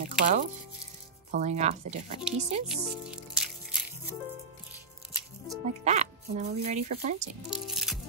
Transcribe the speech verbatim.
the clove, pulling off the different pieces like that, and then we'll be ready for planting.